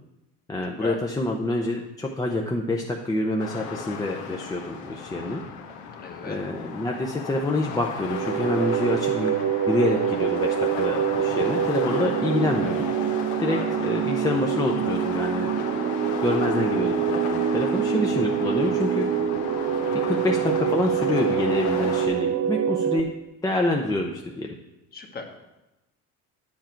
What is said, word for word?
Eee, buraya Evet. taşınmadan önce çok daha yakın beş dakika yürüme mesafesinde yaşıyordum iş yerine. Eee, Evet. neredeyse telefona hiç bakmıyordum çünkü hemen müziği açıp yü yürüyerek gidiyordum beş dakika iş yerine. Telefonla ilgilenmiyordum. Direkt, eee, bilgisayarın başına oturuyordum yani. Görmezden geliyordum telefonu. Telefonu şimdi şimdi kullanıyorum çünkü bir kırk beş dakika falan sürüyor bir yeni evimden iş yerine gitmek. O süreyi değerlendiriyorum işte diyelim. Süper.